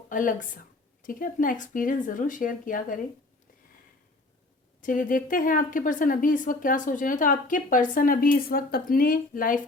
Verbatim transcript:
अलग सा, ठीक है। अपना एक्सपीरियंस ज़रूर शेयर किया करें। चलिए देखते हैं आपके पर्सन अभी इस वक्त क्या सोच रहे हैं। तो आपके पर्सन अभी इस वक्त अपने लाइफ